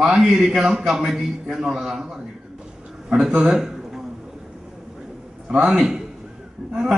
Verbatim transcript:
വാങ്ങിയിരിക്കണം committee എന്നുള്ളതാണ് പറഞ്ഞിരിക്കുന്നത്. അടുത്തത് റാന്നി.